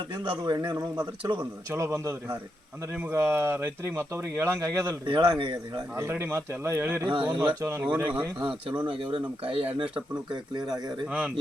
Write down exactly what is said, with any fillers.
ಅದು ಎಣ್ಣೆ ನಮಗೆ ಮಾತ್ರ ಚಲೋ ಬಂದದ ಚಲೋ ಬಂದದ್ರಿ ಹಾಂ ರೀ ಅಂದ್ರೆ ನಿಮ್ಗೆ ರೈತರಿಗೆ ಮತ್ತೊಬ್ರಿಗೆ ಹೇಳಂಗೆ ಆಗ್ಯದಲ್ರಿ ಹೇಳಂಗೆ ಆಗ್ಯದ ಆಲ್ರೆಡಿ ಮತ್ತೆ ಎಲ್ಲ ಹೇಳಿರಿ ಫೋನ್ ಹಚ್ಚೋ ನನಗೆ ಹಾಂ ಚಲೋನ ಆಗ್ಯಾವ್ರಿ ನಮ್ಮ ಕಾಯಿ ಎರಡನೇ ಸ್ಟೆಪ್ನು ಕ್ಲಿಯರ್ ಆಗ್ಯಾವ್ರಿ